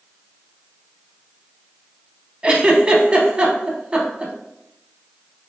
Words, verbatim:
(no speech)